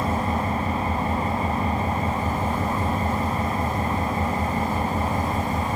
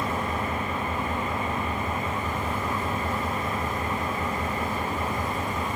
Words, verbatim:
(no speech)